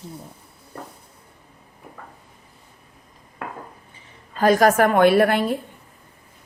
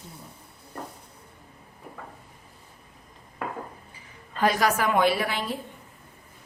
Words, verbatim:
हल्का सा हम ऑयल लगाएंगे